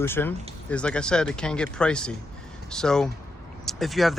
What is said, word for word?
solution is, like I said, it can get pricey. So if you have